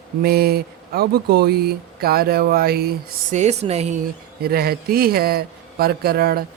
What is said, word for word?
में अब कोई कार्यवाही शेष नहीं रहती है। प्रकरण